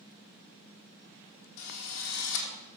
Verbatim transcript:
(no speech)